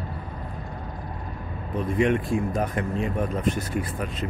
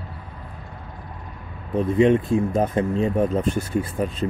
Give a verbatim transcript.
Pod wielkim dachem nieba dla wszystkich starczy